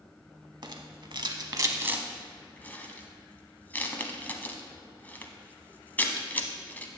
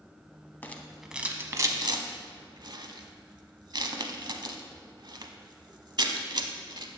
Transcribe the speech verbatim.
(no speech)